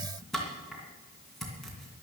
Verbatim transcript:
(no speech)